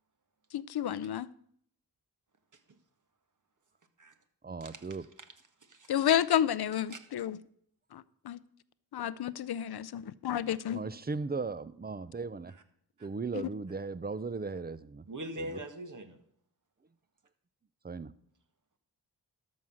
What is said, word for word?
के के भन्नुमा अ त्यो त्यो वेलकम भने त्यो हात मात्रै देखाइरहेछ अहिले चाहिँ स्ट्रिम त अ त्यही भने त्यो व्हीलहरु देखाइ ब्राउजरले देखाइरहेछ नि व्हील देखाइरहेछ कि छैन छैन